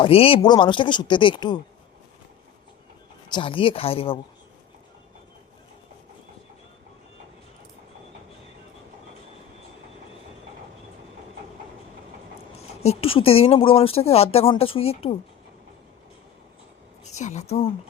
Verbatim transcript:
আরে বুড়ো মানুষটাকে শুতে দে একটু, চালিয়ে খায় রে বাবু। একটু শুতে দিবি না বুড়ো মানুষটাকে? আধা ঘন্টা শুই একটু, কি জ্বালাতন।